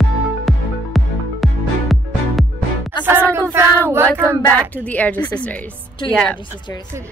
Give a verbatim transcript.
Assalamualaikum fam, welcome back to the Airjaz Sisters. To yeah. the Airjaz Sisters.